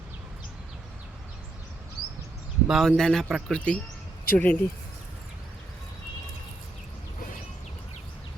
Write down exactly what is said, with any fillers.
బాగుందా నా ప్రకృతి చూడండి.